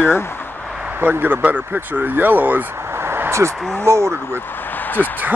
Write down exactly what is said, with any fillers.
Here, if I can get a better picture, the yellow is just loaded with just